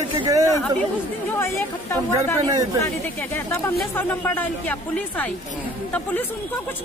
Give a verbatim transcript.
अभी उस दिन जो है ये खट्टा हुआ था, तब हमने सौ नंबर डायल किया, पुलिस आई, तब पुलिस उनको कुछ